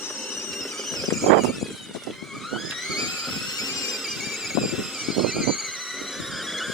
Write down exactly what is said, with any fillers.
(no speech)